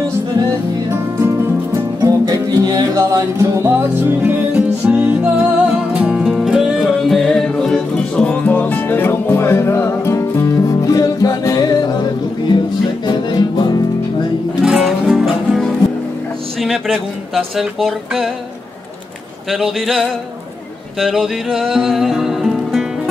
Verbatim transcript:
Oh, che mierda l'ancho más su inmensidad, el negro de tus ojos que no muera y el canela de tu piel se quede igual. Si me preguntas el por qué, te lo diré, te lo diré.